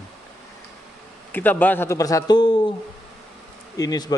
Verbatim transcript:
Kita bahas satu persatu. Ini sebagai